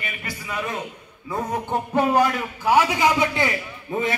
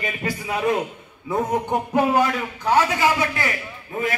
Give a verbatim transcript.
గెలిపిస్తున్నారు. నువ్వు గొప్పవాడు కాదు కాబట్టి నువ్వు